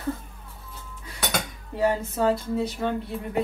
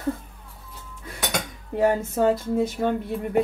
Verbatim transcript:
Yani sakinleşmem bir yirmi beş